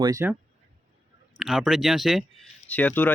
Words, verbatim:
હોય છે. આપણે જ્યાં છે સેતુરા